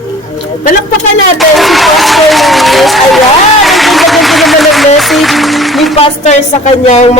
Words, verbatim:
Palakpakan natin si Pastor Luis. Ayan, ang ganda-ganda naman ang message ni Pastor sa kanyang